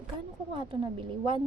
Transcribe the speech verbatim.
Kano ko nga ito nabili? one